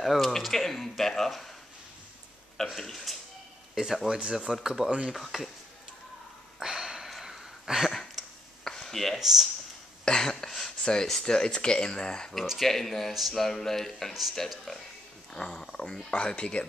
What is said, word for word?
Oh. It's getting better. A bit. Is that why there's a vodka bottle in your pocket? Yes. So it's still it's getting there. But it's getting there slowly and steadily. Oh, um, I hope you get